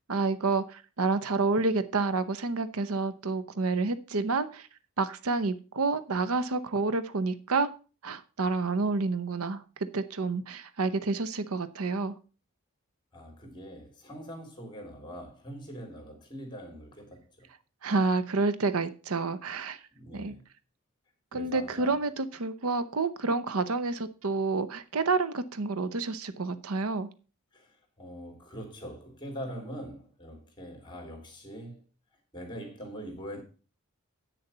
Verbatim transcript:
'아 이거 나랑 잘 어울리겠다.'라고 생각해서 또 구매를 했지만 막상 입고 나가서 거울을 보니까 '나랑 안 어울리는구나.' 그때 좀 알게 되셨을 것 같아요. 아 그게 상상 속의 나와 현실의 나가 틀리다는 걸 깨닫죠. 아 그럴 때가 있죠. 네. 네. 그래서 근데 항상 그럼에도 불구하고 그런 과정에서 또 깨달음 같은 걸 얻으셨을 것 같아요. 어 그렇죠. 그 깨달음은 이렇게 '아 역시 내가 입던 걸 입어야